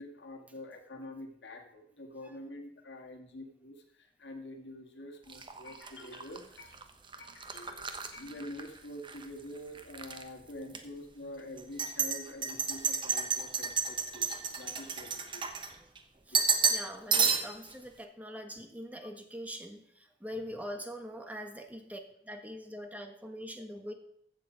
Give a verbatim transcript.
or the economic backbone. The government, uh, N G Os, and the individuals must work together. They must work together uh, to ensure the every child receives a quality of education. That is what it is. Okay. Yeah, when it comes to the technology in the education, where we also know as the e-tech, that is the transformation, the way